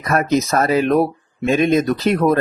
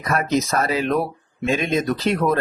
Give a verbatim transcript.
देखा कि सारे लोग मेरे लिए दुखी हो रहे